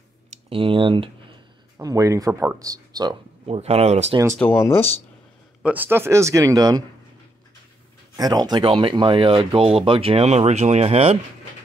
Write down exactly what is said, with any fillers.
and I'm waiting for parts. So we're kind of at a standstill on this, but stuff is getting done. I don't think I'll make my uh, goal of bug jam originally I had.